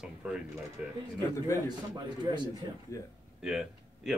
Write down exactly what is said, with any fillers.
something crazy like that. You know? The venue, somebody's dressing him. Yeah. Yeah.